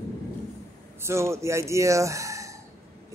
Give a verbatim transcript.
So the idea